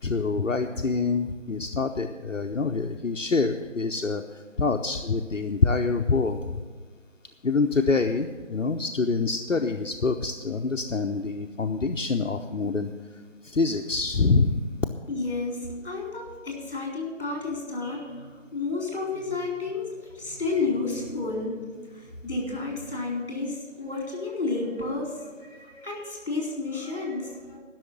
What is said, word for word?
through writing. He started, uh, you know, he, he shared his uh, thoughts with the entire world. Even today, you know, students study his books to understand the foundation of modern physics. Yes, and the exciting part is that most of his writings are still useful. They guide scientists working in labors and space missions.